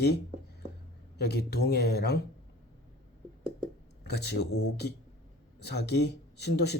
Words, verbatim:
이 여기 동해랑 같이 오 기 사 기 신도시